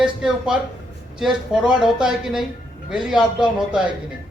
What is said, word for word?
Chest के ऊपर chest forward होता है कि नहीं, बेली अप डाउन होता है कि नहीं।